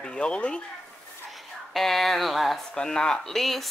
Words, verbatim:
ravioli. And last but not least,